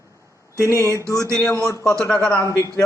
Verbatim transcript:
তিনি দুই দিনে মোট কত টাকার আম বিক্রি